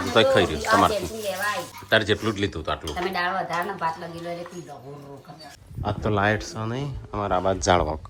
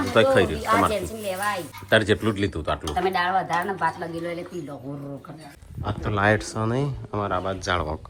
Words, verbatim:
તો ખાઈ રહ્યો તમારે તારે જેટલું જ લીધું તો આટલું આજ તો લાઇટ છે નહીં અમારા બાદ જાળવા